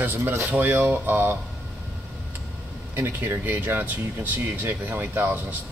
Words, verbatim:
has a Metatoyo uh, indicator gauge on it, so you can see exactly how many thousands